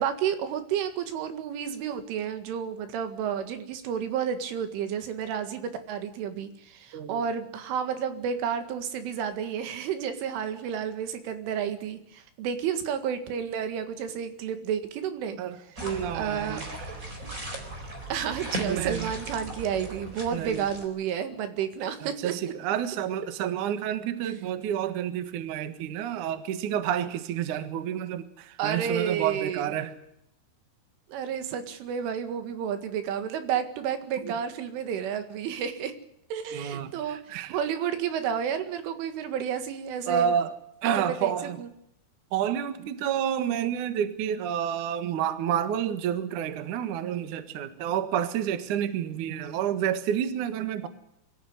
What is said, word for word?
बाकी होती हैं कुछ और मूवीज भी होती हैं जो मतलब अ, जिनकी स्टोरी बहुत अच्छी होती है, जैसे मैं राजी बता रही थी अभी। और हाँ मतलब बेकार तो उससे भी ज्यादा ही है जैसे हाल फिलहाल में सिकंदर आई थी। देखी उसका कोई ट्रेलर या कुछ ऐसे क्लिप देखी तुमने? ना मैंने। आ, अच्छा, नहीं। सलमान खान की आई थी, बहुत नहीं। बेकार मूवी है, मत देखना अच्छा सिक अरे सम- सलमान खान की तो एक बहुत ही और गंदी फिल्म आई थी ना, आ, किसी का भाई किसी का जान, वो भी मतलब मैंने अरे, सुना था बहुत बेकार है। अरे सच में भाई वो भी बहुत ही बेकार, मतलब बैक टू बैक बेकार फिल्में दे रहा है अभी ये हाँ। तो हॉलीवुड की बताओ यार मेरे को कोई फिर बढ़िया सी ऐसे जो मैं देख सकूं। हॉलीवुड की तो मैंने देखी, मा, मार्वल जरूर ट्राई करना, मार्वल मुझे अच्छा लगता है। और पर्सी जैक्सन एक मूवी है, और वेब सीरीज में अगर मैं